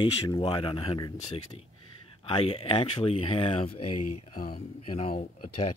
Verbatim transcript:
nationwide on one hundred sixty. I actually have a, um, and I'll attach